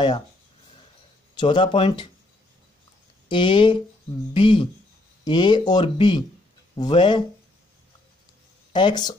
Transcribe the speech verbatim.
आया। चौथा point, A B, ए और बी व एक्स